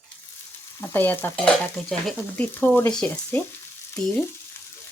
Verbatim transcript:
आता यात आपल्याला टाकायचे आहे अगदी थोडेसे असे तीळ.